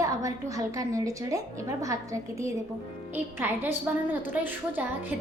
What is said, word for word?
আবার একটু হালকা নেড়ে চেড়ে এবার ভাতটাকে দিয়ে দেবো। এই ফ্রাইড রাইস বানানো যতটাই সোজা,